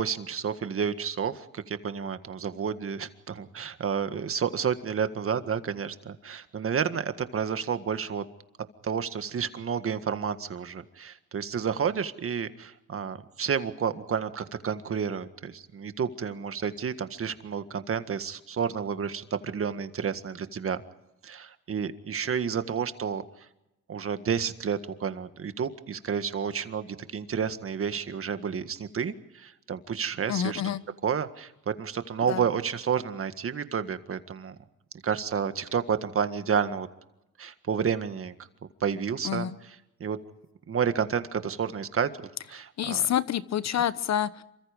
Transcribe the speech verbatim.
восемь часов или девять часов, как я понимаю, там, в заводе, там, э, со сотни лет назад, да, конечно. Но, наверное, это произошло больше вот от того, что слишком много информации уже. То есть ты заходишь, и, а, все буква буквально вот как-то конкурируют. То есть на YouTube ты можешь зайти, там слишком много контента, и с сложно выбрать что-то определенное интересное для тебя. И еще из-за того, что уже десять лет буквально вот YouTube, и, скорее всего, очень многие такие интересные вещи уже были сняты, там Мгм, путешествия, что-то мгм. такое. Поэтому что-то новое Да. очень сложно найти в "Ютубе", поэтому, мне кажется, "Тикток" в этом плане идеально вот по времени как бы появился. Мгм. И вот море контента, когда сложно искать, вот, И а, смотри, получается